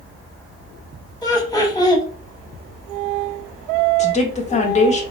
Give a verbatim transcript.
To dig the foundation